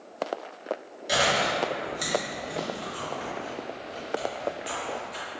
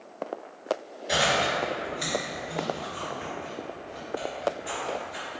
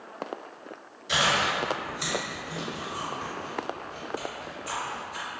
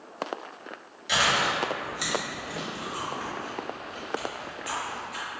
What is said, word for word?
(no speech)